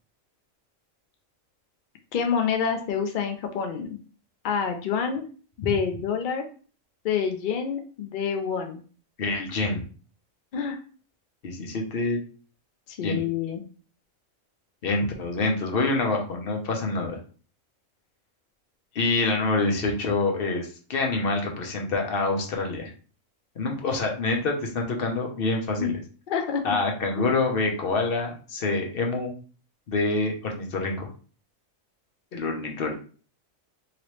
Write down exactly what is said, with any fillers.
¿Qué moneda se usa en Japón? A, yuan, B, dólar, C, yen, D, won. El yen. diecisiete yen. Sí. Vientos, vientos. Voy uno abajo, no pasa nada. Y la número dieciocho es, ¿qué animal representa a Australia? No, o sea, neta, te están tocando bien fáciles. A, canguro, B, koala, C, emu, D, ornitorrinco. El ornitorrinco.